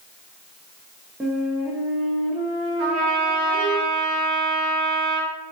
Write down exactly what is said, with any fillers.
(no speech)